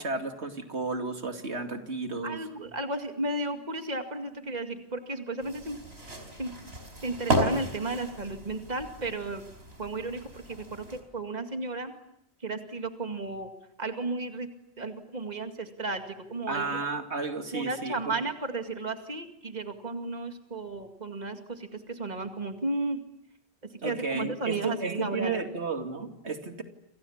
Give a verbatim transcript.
charlas con psicólogos o hacían retiros? Algo, algo así, me dio curiosidad, por eso te quería decir, porque supuestamente se, se, se interesaron en el tema de la salud mental, pero fue muy irónico porque me acuerdo que fue una señora que era estilo como algo muy, algo como muy ancestral, llegó como alguien, Ah, algo, sí, una sí, como, chamana, por decirlo así, y llegó con unos, co- con unas cositas que sonaban como, "Mm", así que ok, hace como esos sonidos esto, así, esto tiene de todo, ¿no? Este